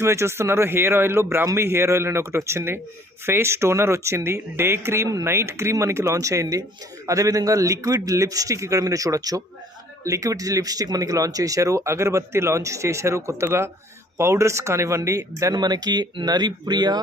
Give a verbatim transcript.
మీరు చూస్తున్నారు హెయిర్ ఆయిల్లో బ్రాహ్మీ హెయిర్ ఆయిల్ అని ఒకటి వచ్చింది, ఫేస్ టోనర్ వచ్చింది, డే క్రీమ్, నైట్ క్రీమ్ మనకి లాంచ్ అయింది. అదేవిధంగా లిక్విడ్ లిప్స్టిక్ ఇక్కడ మీరు చూడొచ్చు, లిక్విడ్ లిప్స్టిక్ మనకి లాంచ్ చేశారు. అగరబత్తి లాంచ్ చేశారు కొత్తగా, పౌడర్స్ కానివ్వండి. దెన్ మనకి నరిప్రియ